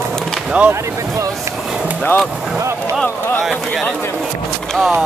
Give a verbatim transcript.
Nope. Not even close. Nope. Oh, oh, oh. All right, forget it. Oh.